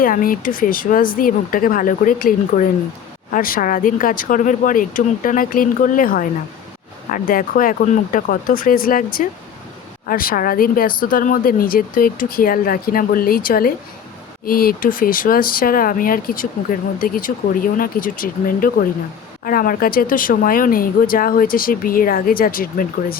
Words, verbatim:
আমি একটু face wash দিয়ে মুখটাকে ভালো করে ক্লিন করে নিই। আর সারাদিন কাজকর্মের পর একটু মুখটা না ক্লিন করলে হয় না। আর দেখো এখন মুখটা কত ফ্রেশ লাগছে। আর সারাদিন ব্যস্ততার মধ্যে নিজের তো একটু খেয়াল রাখি না বললেই চলে। এই একটু ফেস ওয়াশ ছাড়া আমি আর কিছু মুখের মধ্যে কিছু করিও না, কিছু ট্রিটমেন্টও করি না। আর আমার কাছে তো সময়ও নেই গো, যা হয়েছে সে বিয়ের আগে যা ট্রিটমেন্ট করেছি।